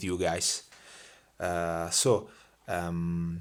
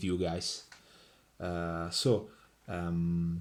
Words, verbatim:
you guys. Uh, so um,